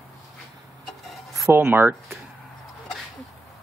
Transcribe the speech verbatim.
full mark